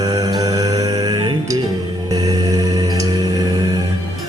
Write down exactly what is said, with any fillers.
Uh...